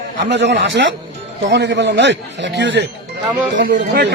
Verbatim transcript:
আমরা যখন আসলাম তখন একে বললাম, এই কি হয়েছে?